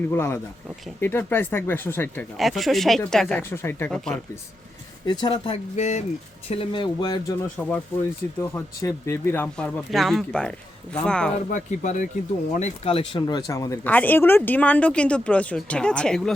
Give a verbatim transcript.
গুলো আলাদা। এটার প্রাইস থাকবে একশো ষাট টাকা, একশো ষাট টাকা একশো ষাট টাকা পার পিস। এছাড়া থাকবে ছেলে মেয়ে উভয়ের জন্য সবার পরিচিত হচ্ছে বেবি রামপার বা রামপার রামপার বা কিপারের কিন্তু অনেক কালেকশন রয়েছে আমাদের কাছে, আর এগুলোর ডিমান্ডও কিন্তু প্রচুর। ঠিক আছে, এগুলো